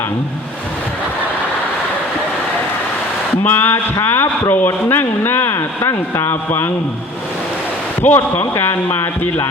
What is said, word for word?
หลังมาช้าโปรดนั่งหน้าตั้งตาฟังโทษของการมาทีหลัง